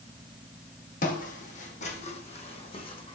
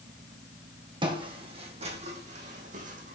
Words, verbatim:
(no speech)